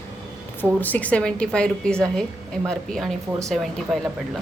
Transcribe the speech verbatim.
Four six seventy five rupees आहे M R P आणि four seventy फायला पडलं.